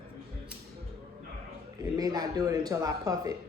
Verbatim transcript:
It may not do it until I puff it.